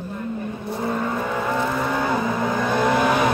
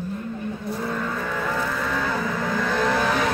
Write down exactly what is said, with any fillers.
(no speech)